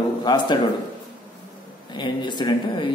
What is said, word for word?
రాస్తాడు వాడు ఏం చేస్తాడంటే